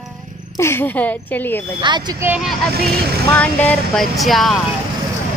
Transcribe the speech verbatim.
चलिए आ चुके हैं अभी मांडर बाजार।